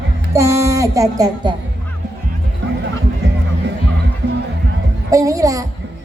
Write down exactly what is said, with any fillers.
จ้าจ้าจ้าจ้าไปอย่างนี้ละ